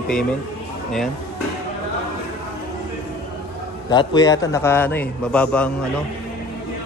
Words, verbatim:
Payment. Ayan. Lahat po yata naka ano eh, mababang ano,